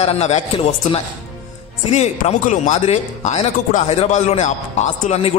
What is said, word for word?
అన్న వ్యాఖ్యలు వస్తున్నాయి. సినీ ప్రముఖులు మాదిరే ఆయనకు కూడా హైదరాబాద్లోని ఆస్తులన్నీ